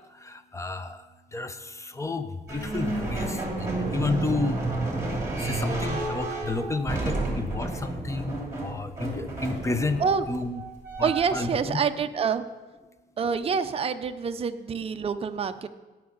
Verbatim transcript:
Uh, there are so beautiful movies. You want to say something about the local market? You bought something, or you, in present Oh, you oh bought for a yes, yes, local? I did. Uh, uh, yes, I did visit the local market.